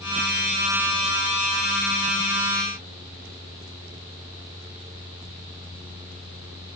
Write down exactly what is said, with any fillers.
(no speech)